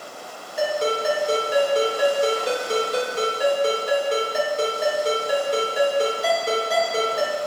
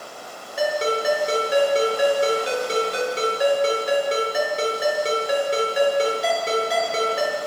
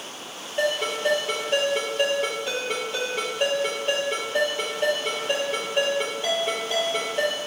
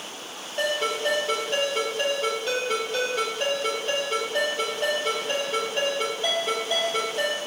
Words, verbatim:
(no speech)